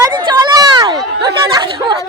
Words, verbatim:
চলে